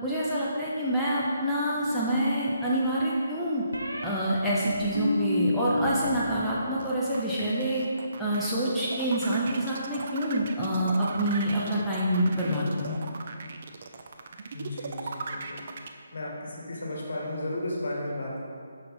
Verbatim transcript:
मुझे ऐसा लगता है कि मैं अपना समय अनिवार्य क्यों अ, ऐसी चीज़ों पे और ऐसे नकारात्मक और ऐसे विषैले अ, सोच के इंसान के साथ मैं क्यों अ, अपनी अपना टाइम बर्बाद करूँ? जी, जी, बिल्कुल। मैं आपकी स्थिति समझ पा रहा हूँ, ज़रूर इस बारे में बात